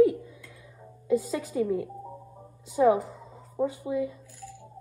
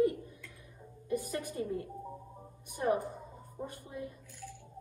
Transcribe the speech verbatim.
It's sixty meat. So, forcefully